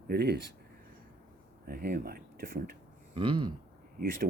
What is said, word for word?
It is. Her hair, mate, different. Mm. Used to